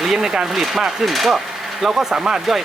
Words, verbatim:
เลี้ยงในการผลิตมากขึ้นก็เราก็สามารถย่อย